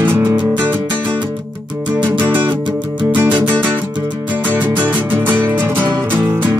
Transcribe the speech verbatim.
(no speech)